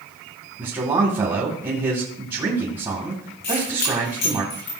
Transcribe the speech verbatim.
Mister Longfellow, in his drinking song, thus describes the mark